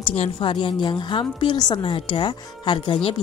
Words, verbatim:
dengan varian yang hampir senada, harganya bisa